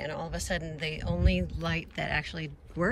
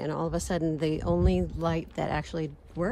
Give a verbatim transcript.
and all of a sudden the only light that actually worked